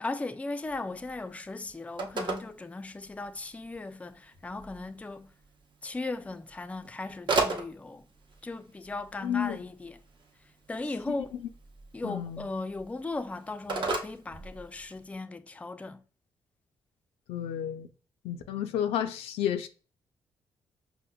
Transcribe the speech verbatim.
而且因为现在我现在有实习了，我可能就只能实习到七月份，然后可能就七月份才能开始去旅游，就比较尴尬的一点。等以后有嗯，呃有工作的话，到时候我可以把这个时间给调整。对，你这么说的话是也是